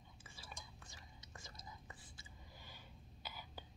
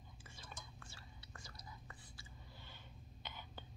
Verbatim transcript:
relax, relax, relax, and